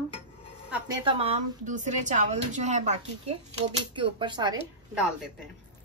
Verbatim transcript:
अपने तमाम दूसरे चावल जो है बाकी के वो भी इसके ऊपर सारे डाल देते हैं।